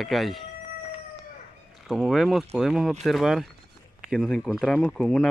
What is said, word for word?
la calle. Como vemos, podemos observar que nos encontramos con una